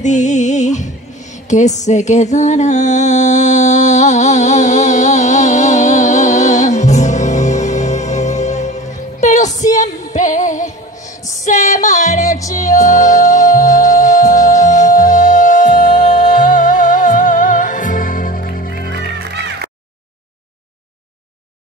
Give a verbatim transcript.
que se quedará. Pero siempre se marchó.